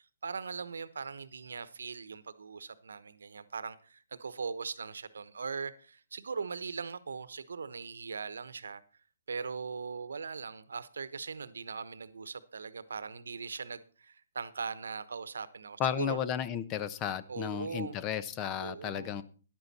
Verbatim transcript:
Parang alam mo 'yun, parang hindi niya feel yung pag-uusap namin ganyan, parang nagfo-focus lang siya dun or siguro mali lang ako, siguro nahihiya lang siya. Pero wala lang, after kasi nun 'di na kami nag-usap talaga, parang hindi rin siya nagtangka na kausapin ako Parang siguro. nawala ng interes sa ng Oo, interes sa oo. talagang